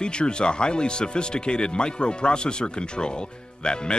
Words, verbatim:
features a highly sophisticated microprocessor control that measures